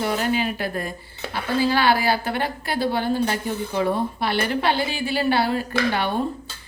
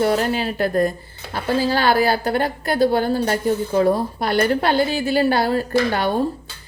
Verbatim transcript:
ചോറ് തന്നെയാണ് ഇട്ടത്. അപ്പം നിങ്ങൾ അറിയാത്തവരൊക്കെ ഇതുപോലെ ഒന്ന് ഉണ്ടാക്കി നോക്കിക്കോളൂ. പലരും പല രീതിയിൽ ഉണ്ടാവും ഉണ്ടാവും